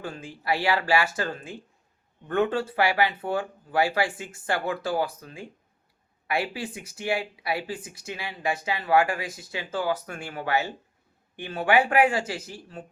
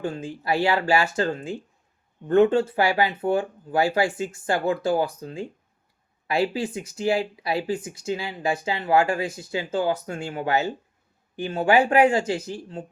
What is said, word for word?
ఉంది, IR blaster ఉంది, Bluetooth five point four, wifi six సపోర్ట్తో వస్తుంది, IP sixty eight IP sixty nine dust and water రెసిస్టెంట్తో వస్తుంది ఈ మొబైల్. ఈ మొబైల్ ప్రైస్ వచ్చేసి